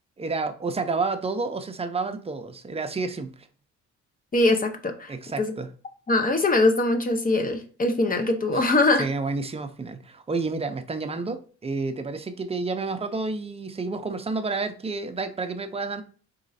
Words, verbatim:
Era o se acababa todo o se salvaban todos. Era así de simple. Sí, exacto. Entonces, Exacto. no, a mí se me gustó mucho así el, el final que tuvo. Sí, buenísimo final. Oye, mira, me están llamando. Eh, ¿te parece que te llame más rato y seguimos conversando para ver qué, da- para que me puedas dar